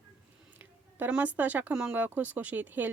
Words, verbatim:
तर मस्त अशा खमंग खुसखुशीत हेल्दी